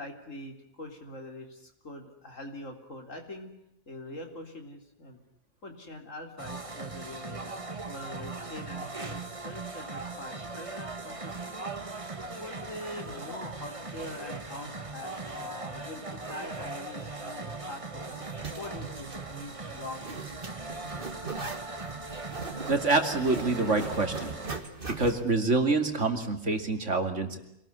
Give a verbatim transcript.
likely to question whether it's good, healthy or good. I think the real question is um, for Gen Alpha is whether they will stay self-satisfied players or consumers. Will they know how to play and bounce back, or will decide on this pathway? What do you think is wrong here? That's absolutely the right question because resilience comes from facing challenges